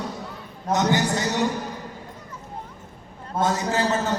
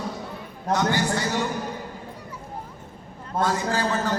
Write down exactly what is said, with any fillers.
నా పేరు సైదు, మా ఇబ్రాహీంపట్నం